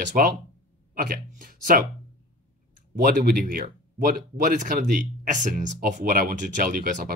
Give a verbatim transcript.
as well. Okay, so what do we do here? What what is kind of the essence of what I want to tell you guys about